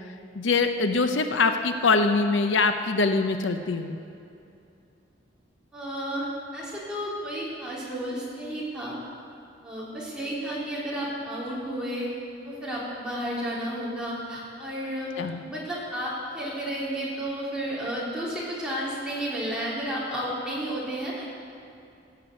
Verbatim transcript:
जे जो सिर्फ़ आपकी कॉलोनी में या आपकी गली में चलती हो? ऐसा तो कोई ख़ास रूल्स नहीं था। अ, बस यही था कि अगर आप आउट हुए तो फिर आपको बाहर जाना होगा और अच्छा, मतलब आप खेलते रहेंगे तो फिर अ, दूसरे को चांस नहीं मिलना है। अगर आप आउट नहीं होते हैं